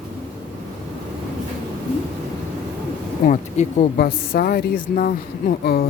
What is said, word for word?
От, і ковбаса різна, ну,